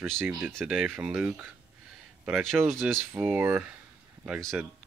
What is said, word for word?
received it today from Luke, but I chose this for, like I said,